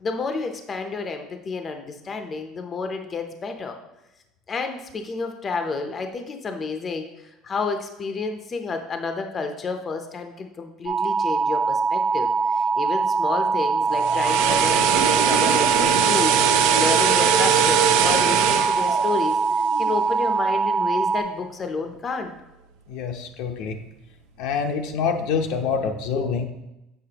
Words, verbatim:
The more you expand your empathy and understanding, the more it gets better. And speaking of travel, I think it's amazing how experiencing a- another culture firsthand can completely change your perspective. Even small things like trying someone, someone else's food, learning their customs, or listening to their stories can open your mind in ways that books alone can't. Yes, totally. And it's not just about observing.